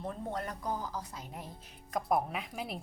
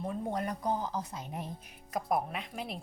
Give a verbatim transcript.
ม้วนๆแล้วก็เอาใส่ในกระป๋องนะแม่หนิง